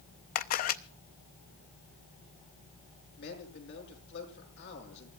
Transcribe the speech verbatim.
Men have been known to float for hours